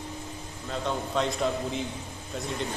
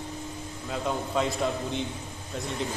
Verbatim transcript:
मैं बताऊँ five star पूरी फैसिलिटी